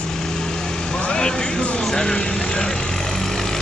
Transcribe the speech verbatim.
Uh, dude, center.